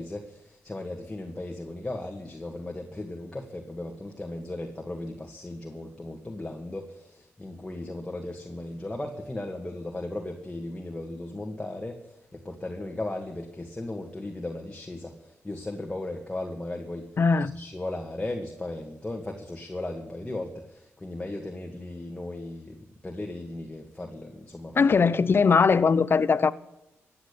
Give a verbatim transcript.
Siamo arrivati fino in paese con i cavalli, ci siamo fermati a prendere un caffè e poi abbiamo fatto un'ultima mezz'oretta proprio di passeggio molto molto blando in cui siamo tornati verso il maneggio. La parte finale l'abbiamo dovuta fare proprio a piedi, quindi abbiamo dovuto smontare e portare noi i cavalli perché essendo molto ripida una discesa, io ho sempre paura che il cavallo magari poi possa Ah, scivolare, mi spavento, infatti sono scivolati un paio di volte, quindi meglio tenerli noi per le redini che farli, insomma, anche farli. perché ti fai male quando cadi da capo.